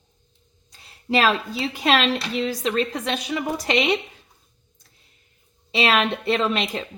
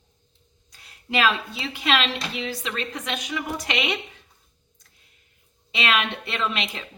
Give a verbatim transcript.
Now you can use the repositionable tape and it'll make it